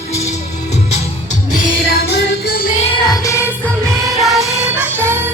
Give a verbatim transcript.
मेरा मुल्क मेरा देश